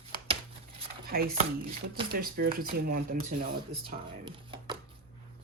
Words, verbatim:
Pisces, what does their spiritual team want them to know at this time?